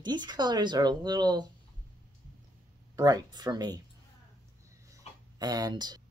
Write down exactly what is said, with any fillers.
These colors are a little bright for me. And